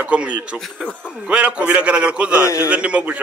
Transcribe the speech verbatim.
ko mwicupa kubera ko biragaragara ko zashize ndimo